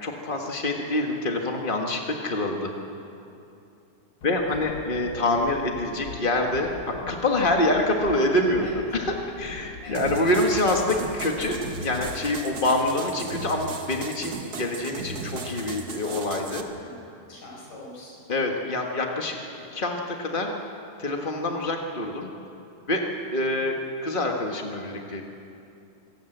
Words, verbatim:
Çok fazla şey de değildim. Telefonum yanlışlıkla kırıldı. Ve, hani, eee, tamir edilecek yer de bak kapalı, her yer kapalı, edemiyorum. Yani bu benim için aslında kötü, yani şeyim, o bağımlılığım için kötü ama benim için, geleceğim için çok iyi bir, eee, olaydı. Şanslı olmuşsun. Evet, ya yaklaşık iki hafta kadar telefonumdan uzak durdum ve, eee, kız arkadaşımla birlikteydim.